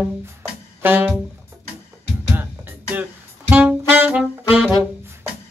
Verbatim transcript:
One, two.